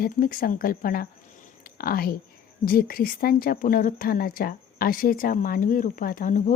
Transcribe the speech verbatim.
आध्यात्मिक संकल्पना आहे जी ख्रिस्तांच्या पुनरुत्थानाच्या आशेचा मानवी रूपात अनुभव